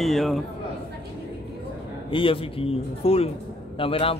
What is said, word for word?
Iya, iya video full sampai rampung.